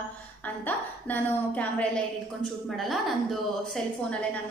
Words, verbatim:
ಅಂತ ನಾನು ಕ್ಯಾಮ್ರಾ ಎಲ್ಲ ಏನು ಇಟ್ಕೊಂಡು ಶೂಟ್ ಮಾಡಲ್ಲ, ನಂದು ಸೆಲ್ ಫೋನಲ್ಲೇ ನಾನು